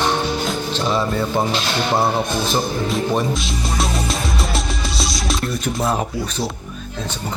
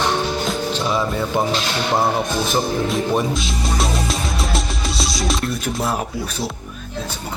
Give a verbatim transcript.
Tsaka may pang mga kapuso, yung hipon. YouTube mga kapuso. Yan sa mga